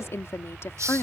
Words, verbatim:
informative.